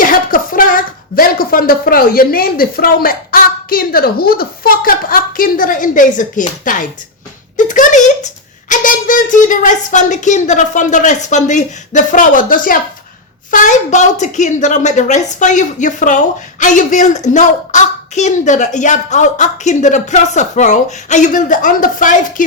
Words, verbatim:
Je hebt gevraagd welke van de vrouw. Je neemt de vrouw met acht kinderen. Hoe de fuck heb acht kinderen in deze tijd? Dit kan niet. En dan wilt hij de rest van de kinderen van de rest van de, de vrouwen. Dus je hebt vijf bouten kinderen met de rest van je, je vrouw. En je wil nou acht kinderen. Je hebt al acht kinderen plus een vrouw. En je wil de andere vijf kinderen.